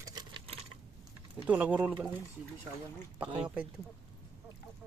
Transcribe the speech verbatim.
Ito, nagurulog ka naman. Pakangapay ito.